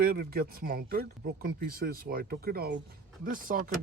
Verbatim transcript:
where it gets mounted, broken pieces, so I took it out. This socket